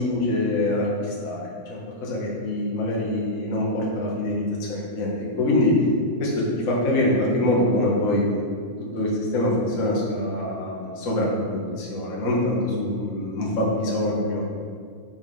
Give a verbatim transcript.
spinge ad acquistare, cioè un qualcosa che ti magari non porta alla fidelizzazione del cliente. Ecco, quindi questo ti fa capire in qualche modo come poi tutto il sistema funziona sulla sovrapproduzione, non tanto su un un fabbisogno